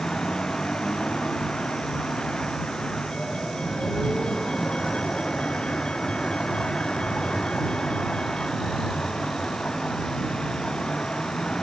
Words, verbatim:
(no speech)